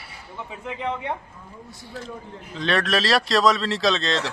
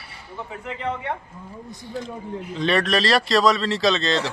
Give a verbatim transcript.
तो फिर से क्या हो गया? उसी में लोड ले लिया, लेड ले लिया, केबल भी निकल गए।